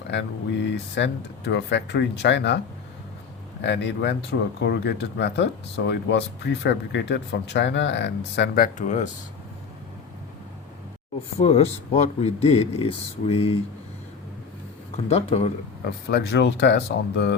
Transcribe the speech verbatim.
and we sent to a factory in China, and it went through a corrugated method, so it was prefabricated from China and sent back to us. So first, what we did is we conducted a flexural test on the